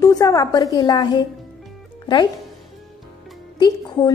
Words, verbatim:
To चा वापर केला आहे, राईट. ती खोल